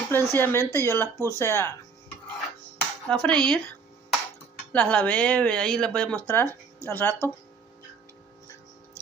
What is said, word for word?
Sencillamente yo las puse a, a freír. Las lavé, ahí les voy a mostrar al rato.